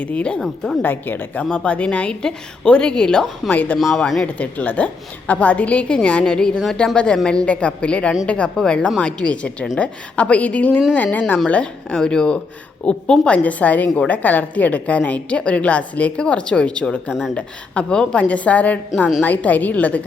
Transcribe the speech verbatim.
രീതിയിൽ നമുക്ക് ഉണ്ടാക്കിയെടുക്കാം. അപ്പോൾ അതിനായിട്ട് ഒരു കിലോ മൈദമാവാണ് എടുത്തിട്ടുള്ളത്. അപ്പോൾ അതിലേക്ക് ഞാനൊരു ഇരുന്നൂറ്റമ്പത് എം എല്ലിൻ്റെ കപ്പിൽ രണ്ട് കപ്പ് വെള്ളം മാറ്റി വെച്ചിട്ടുണ്ട്. അപ്പോൾ ഇതിൽ നിന്ന് തന്നെ നമ്മൾ ഒരു ഉപ്പും പഞ്ചസാരയും കൂടെ കലർത്തിയെടുക്കാനായിട്ട് ഒരു ഗ്ലാസ്സിലേക്ക് കുറച്ച് ഒഴിച്ചു കൊടുക്കുന്നുണ്ട്. അപ്പോൾ പഞ്ചസാര നന്നായി തരിയുള്ളത്